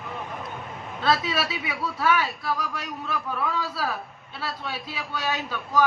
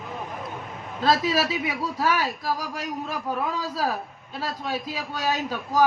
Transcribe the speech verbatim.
રતી રતી ભેગું થાય કે હવે ભાઈ ઉમરો ભરવાનો છે એટલે ચોથી કોઈ આવીને ધક્કો